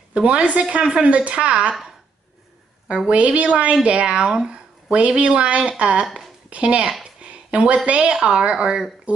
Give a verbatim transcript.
The ones that come from the top are wavy line down, wavy line up, connect. And what they are are